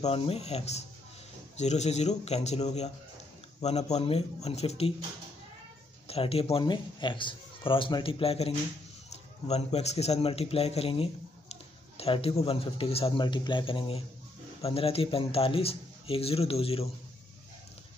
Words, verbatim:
upon में x, zero से zero cancel हो गया, वन अपॉन में वन फिफ्टी, थर्टी अपॉन में एक्स, क्रॉस मल्टीप्लाई करेंगे, वन को एक्स के साथ मल्टीप्लाई करेंगे, थर्टी को वन फिफ्टी के साथ मल्टीप्लाई करेंगे, पंद्रह थी पैंतालीस, एक ज़ीरो दो ज़ीरो,